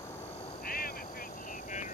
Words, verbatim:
Damn, it feels a lot better.